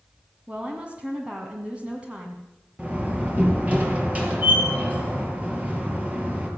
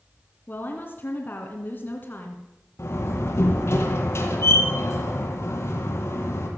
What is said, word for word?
Well, I must turn about and lose no time.